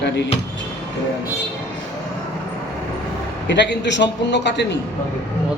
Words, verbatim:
এটা কিন্তু সম্পূর্ণ কাটেনি।